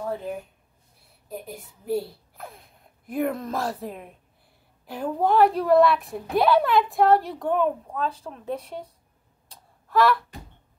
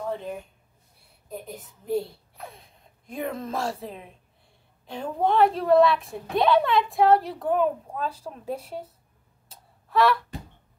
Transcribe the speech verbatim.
daughter, it is me, your mother. And why are you relaxing? Didn't I tell you go and wash some dishes? Huh?